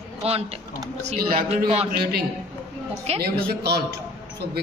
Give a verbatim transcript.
Count. See, library we are creating. Okay. Name is a count. So